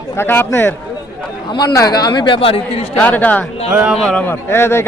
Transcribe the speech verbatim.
কাকা আপনার? আমার না, আমি ব্যাপারী। তিরিশ টাকা। আমার আমার